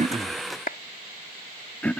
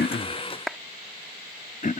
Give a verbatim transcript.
(no speech)